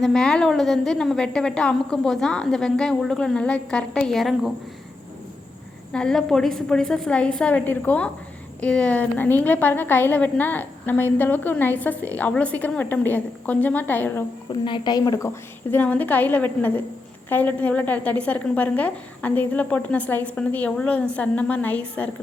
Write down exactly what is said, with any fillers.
அந்த மேலே உள்ளது வந்து நம்ம வெட்ட வெட்ட அமுக்கும் போது தான் அந்த வெங்காயம் உள்ளுக்குள்ளே நல்லா கரெக்டாக இறங்கும். நல்லா பொடிசு பொடிசாக ஸ்லைஸாக வெட்டியிருக்கோம். இது நீங்களே பாருங்கள், கையில் வெட்டினா நம்ம இந்தளவுக்கு நைஸாக அவ்வளோ சீக்கிரமாக வெட்ட முடியாது, கொஞ்சமாக டை டைம் எடுக்கும். இது நான் வந்து கையில் வெட்டினது. கையில் வெட்டினது எவ்வளோ ட தடிசாக இருக்குன்னு பாருங்கள். அந்த இதில் போட்டு நான் ஸ்லைஸ் பண்ணது எவ்வளோ சன்னமாக நைஸாக இருக்குது.